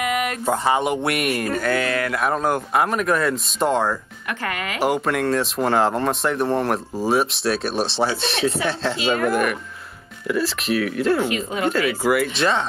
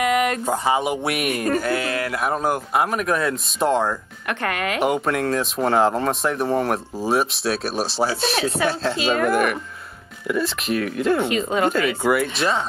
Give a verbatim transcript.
for Halloween. And I don't know if I'm gonna go ahead and start. Okay. Opening this one up. I'm gonna save the one with lipstick. It looks like she so has cute? over there. It is cute. You did, cute a, you did a great job.